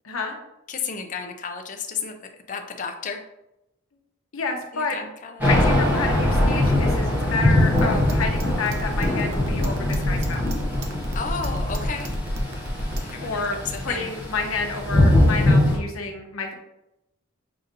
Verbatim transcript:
Huh? Kissing a gynecologist, isn't th that the doctor? Yes, The but I gynecologist. do know how to use stage kisses, it's a matter of hiding the fact that my head will be over this guy's mouth. Oh, okay. I didn't remember it Or was a thing. putting my hand over my mouth using my